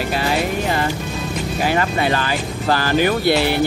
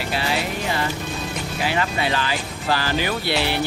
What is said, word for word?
cái cái nắp này lại, và nếu về